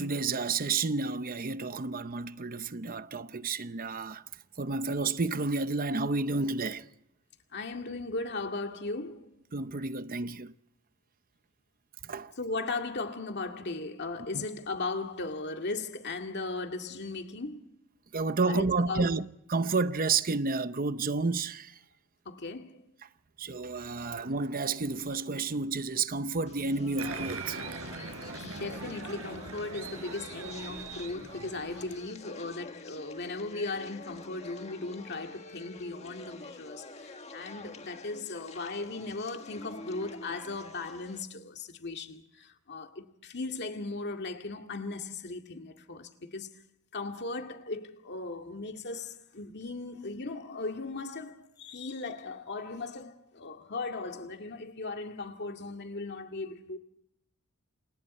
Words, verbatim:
Today's uh, session. Uh, we are here talking about multiple different uh, topics, and uh, for my fellow speaker on the other line, how are you doing today? I am doing good. How about you? Doing pretty good, thank you. So, what are we talking about today? Uh, is it about uh, risk and the decision making, Yeah, we're or talking it's about about uh, comfort, risk, and uh, growth zones. okay? So uh, I wanted to ask you the first question, which is: Is comfort the enemy of growth? Definitely, comfort is the biggest enemy of growth because I believe uh, that uh, whenever we are in comfort zone, we don't try to think beyond the measures, and that is uh, why we never think of growth as a balanced uh, situation. Uh, it feels like more of like you know unnecessary thing at first because comfort it uh, makes us being you know uh, you must have feel like uh, or you must have uh, heard also that you know if you are in comfort zone then you will not be able to do